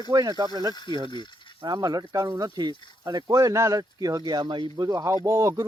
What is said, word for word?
કોઈ ને તો આપણે લટકી હગી, પણ આમાં લટકાનું નથી અને કોઈ ના લટકી હગે આમાં. એ બધું હાવ બહુ અઘરું